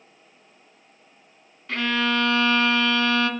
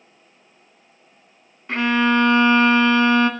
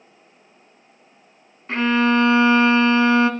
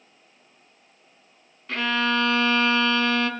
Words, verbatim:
(no speech)